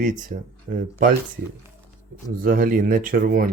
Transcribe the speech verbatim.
Дивіться, пальці взагалі не червоні.